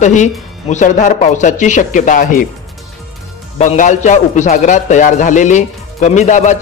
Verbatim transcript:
ही मुसळधार पावसाची शक्यता आहे। बंगालच्या उपसागरात तयार झालेले कमी दाबाचे